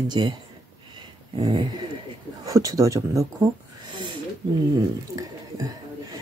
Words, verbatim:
이제 에, 후추도 좀 넣고 음,